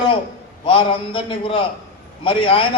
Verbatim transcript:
వారందరినీ కూడా మరి ఆయన